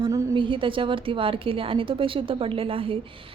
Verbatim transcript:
म्हणून मीही त्याच्यावरती वार केले आणि तो बेशुद्ध पडलेला आहे.